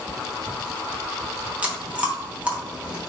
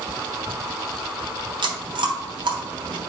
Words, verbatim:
(no speech)